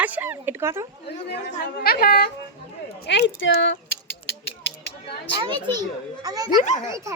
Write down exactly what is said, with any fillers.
আচ্ছা এটা কত এই তো